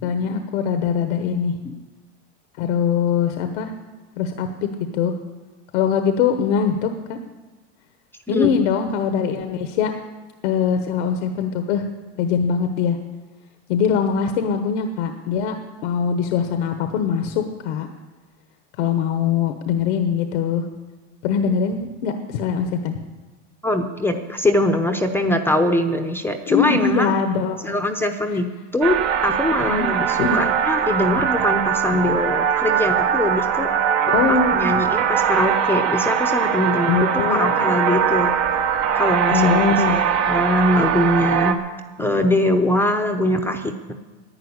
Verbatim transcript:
soalnya aku rada-rada ini harus apa harus upbeat gitu, kalau nggak gitu ngantuk kan. Ini dong kalau dari Indonesia uh, Sheila on Seven tuh eh legend banget dia, jadi long lasting lagunya kak, dia mau di suasana apapun masuk kak kalau mau dengerin gitu. Pernah dengerin nggak Sheila on Seven? Oh ya pasti dong denger, siapa yang nggak tahu di Indonesia. Cuma ya memang Sheila on Seven itu aku malah lebih suka didengar bukan pas sambil kerja, tapi lebih ke oh nyanyiin pas karaoke. Bisa aku sama teman-teman itu karaoke lagu itu. Kalau nggak Sheila on Seven, lagunya uh, Dewa, lagunya Kahitna,